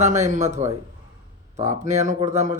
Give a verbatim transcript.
હિમ્મત હોય તો આપની અનુકૂળતા મુજબ